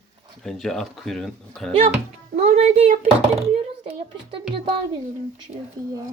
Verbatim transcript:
Önce alt kuyruğun kanadını. Yok, normalde yapıştırmıyoruz da yapıştırınca daha güzel uçuyor diye.